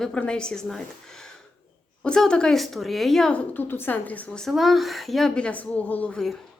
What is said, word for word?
Ви про неї всі знаєте. Оце отака історія. Я тут у центрі свого села, я біля свого голови